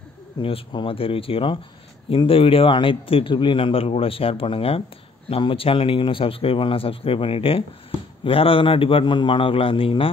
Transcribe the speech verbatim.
News மூலமாக தெரிவிச்சுக்கிறோம். இந்த வீடியோவை அனைத்து ட்ரிபிள் இ நண்பர்கள் கூட ஷேர் பண்ணுங்கள். நம்ம சேனலை நீங்கள் இன்னும் சப்ஸ்கிரைப் பண்ணலாம், சப்ஸ்கிரைப் பண்ணிவிட்டு வேறு எதனா டிபார்ட்மெண்ட் மாணவர்களாக இருந்தீங்கன்னா